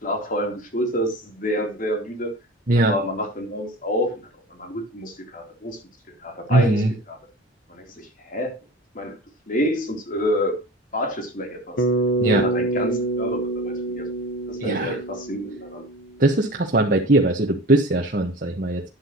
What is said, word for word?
Klar, vor allem die Schulter ist sehr, sehr müde, aber Ja. man macht dann morgens auf und hat auf einmal Rückenmuskelkater, Brustmuskelkater, Mhm. Beinmuskelkater. Man denkt sich: „Hä?“ Ich meine, du schlägst und, äh, watschelst vielleicht etwas, aber Ja. dein ganzer Körper wird dabei trainiert. Das finde ich Ja. echt faszinierend daran. Das ist krass, vor allem bei dir, weißt du, du bist ja schon, sage ich mal jetzt